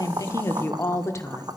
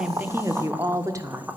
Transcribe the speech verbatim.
I'm thinking of you all the time.